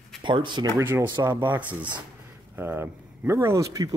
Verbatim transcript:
parts and original saw boxes. Uh, remember all those people